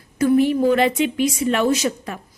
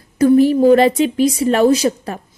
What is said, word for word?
तुम्ही मोराचे पीस लावू शकता.